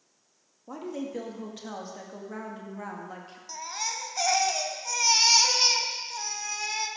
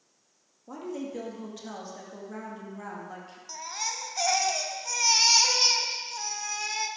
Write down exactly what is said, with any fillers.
Why do they build hotels that go round and round like